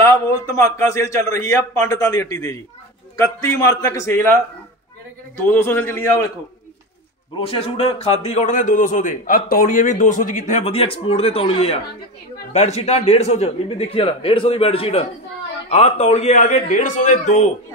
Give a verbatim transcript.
बोल धमाका सेल चल रही है पंडितां दी हट्टी ते जी इकत्ती मार्च तक सेल आ दो दो सौ सेल चली जाओ। देखो ब्रोशे सूट खादी कॉटन के दो दो सौ के आ तौलीए भी दो सौ च कितने वधिया एक्सपोर्ट के तौलीए आ। बैडशीटा डेढ़ सौ च ये भी देखिए डेढ़ सौ की बैडशीट आ तौलीए आ गए डेढ़ सौ के दो।